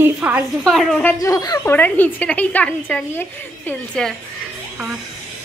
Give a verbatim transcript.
First বার ওরা ওরা নিজেরাই গান চালিয়ে ফেলছে।